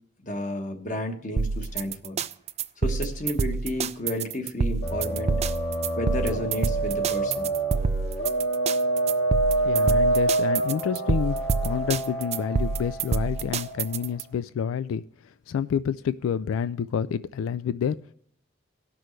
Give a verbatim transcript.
the brand claims to stand for. So, sustainability, cruelty free empowerment, whether resonates with the person. Yeah, and there's an interesting contrast between value based loyalty and convenience based loyalty. Some people stick to a brand because it aligns with their